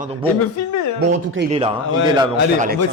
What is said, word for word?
Donc bon, il me filmait, hein. Bon, en tout cas, il est là. Hein. Ouais. Il est là, mon Allez, cher Alex.